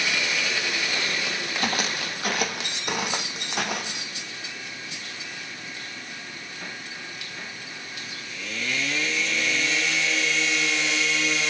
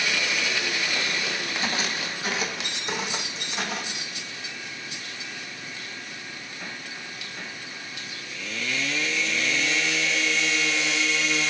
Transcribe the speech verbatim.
(no speech)